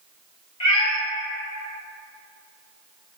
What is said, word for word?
(no speech)